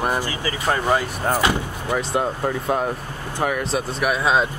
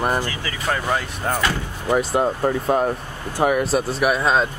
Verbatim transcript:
Man. G thirty-five riced out. Riced out, thirty-five. The tires that this guy had.